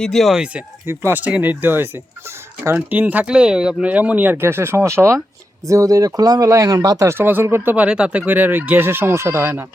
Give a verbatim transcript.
ই দেওয়া হয়েছে, এই প্লাস্টিকের নেট দেওয়া হয়েছে, কারণ টিন থাকলে আপনার অ্যামোনিয়ার গ্যাসের সমস্যা হয়, যেহেতু এটা খোলামেলা এখন বাতাস চলাচল করতে পারে, তাতে করে আর ওই গ্যাসের সমস্যাটা হয় না।